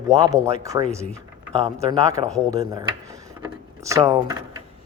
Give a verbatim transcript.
wobble like crazy. Um, they're not going to hold in there. So